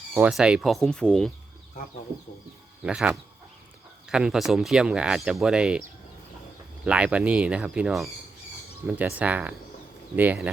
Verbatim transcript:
เพราะว่าใส่พอคุ้มฝูงครับพอคุ้มฝูงนะครับขั้นผสมเทียมก็อาจจะบ่ได้หลายปานนี้นะครับพี่น้องมันจะซ่าเด้นะ